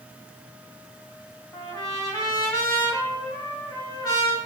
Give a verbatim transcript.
(no speech)